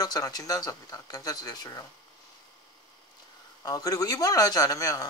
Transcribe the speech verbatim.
이력서랑 진단서입니다. 경찰서 제출용. 어, 그리고 입원을 하지 않으면